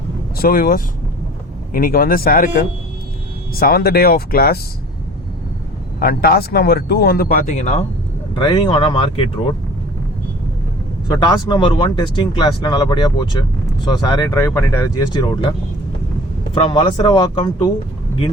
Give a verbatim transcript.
So viewers, இன்னைக்கு வந்து சாருக்கு seventh day of class and task number two வந்து பார்த்தீங்கன்னா driving on a market road. So task number one testing கிளாஸில் நல்லபடியாக போச்சு. ஸோ சாரே டிரைவ் பண்ணிட்டாரு ஜிஎஸ்டி ரோட்டில் ஃப்ரம் வலசரவாக்கம் டு